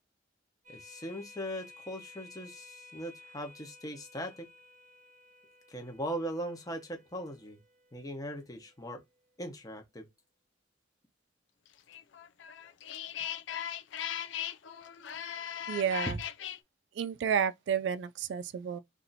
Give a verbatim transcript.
It seems that culture does not have to stay static, it can evolve alongside technology, making heritage more interactive. Yeah, interactive and accessible.